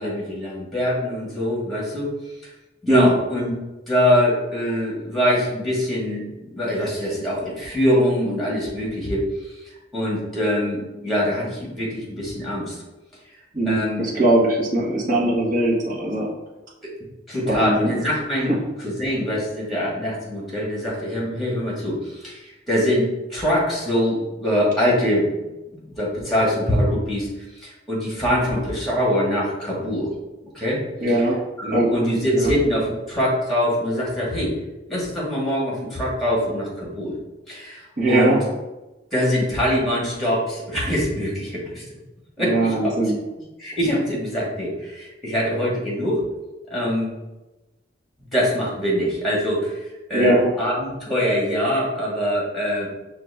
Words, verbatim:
mit den langen Bärten und so, weißt du? Ja, und da, äh, war ich 'n bisschen wei weißt du, das sind auch Entführungen und alles Mögliche. Und, ähm, ja, da hatte ich wirklich 'n bisschen Angst. Mhm, Ähm das glaube ich, ist 'ne ist 'ne andere Welt so, also Total. Und dann Wahnsinn. sagt mein Cousin, weißt du, sind wir nachts im Hotel, der sagte: „Hör hey, hör mal zu. Da sind Trucks, so, äh, alte da bezahlst du 'n paar Rupees und die fahren von Peshawar nach Kabul, okay? Ja, Ähm, und du sitzt ja. hinten auf'm Truck drauf und dann sagt er: „Hey, lass uns doch mal morgen auf'n Truck rauf und nach Kabul.“ Und Ja. da sind Taliban-Stopps und alles Mögliche, weißt du? Ich habe zu Wahnsinn. ich habe zu ihm gesagt: „Ne, ich hatte heute genug, ähm, das machen wir nicht.“ Also, äh, Ja. Abenteuer ja, aber, äh